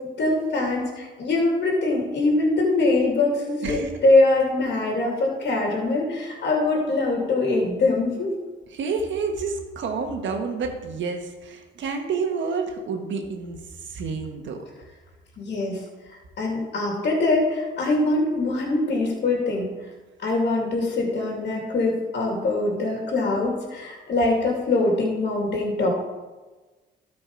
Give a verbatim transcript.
The fans, everything, even the mailboxes, if they are mad of a caramel, I would love to eat them. Hey, hey, just calm down. But yes, Candy World would be insane though. Yes, and after that, I want one peaceful thing. I want to sit on a cliff above the clouds like a floating mountain top.